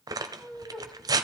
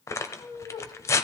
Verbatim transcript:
(no speech)